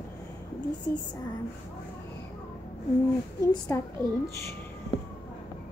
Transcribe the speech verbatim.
This is um, Instant Age.